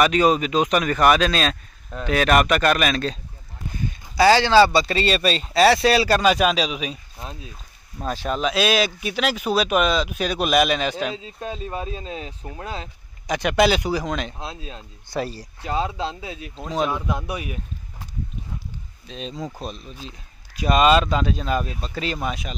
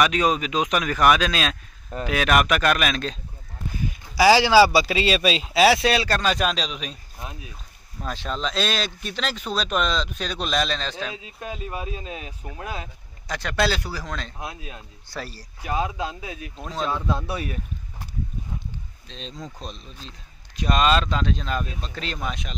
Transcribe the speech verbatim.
दियो दोस्तों विखा देने ते राबता कर लैणगे। ए जनाब बकरी है भाई, ए सेल करना चाहते हो तुसीं? हां जी माशाल्लाह। ए कितने सूबे तो तुसीं इहदे कोल लै लेने इस टाइम? जी पहली बारी इहने सूमना है। अच्छा पहले सूबे होने? हां जी हां जी सही है। चार दंद है जी, हुण चार दंद होई है ते मुंह खोल लो जी, चार दंद जनाब बकरी है माशाल्लाह।